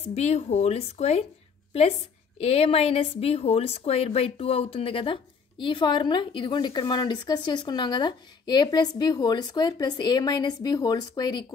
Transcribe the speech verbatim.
b whole square plus a minus b whole square by two అవుతుంది కదా ఈ formula ఇదిగోండి ఇక్కడ మనం డిస్కస్ చేసుకున్నాం కదా a plus b whole square plus a minus b whole square